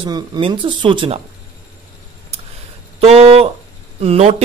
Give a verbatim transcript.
Means सूचना। तो notice